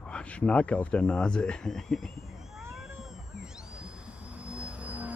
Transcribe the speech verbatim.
Boah, Schnarke auf der Nase.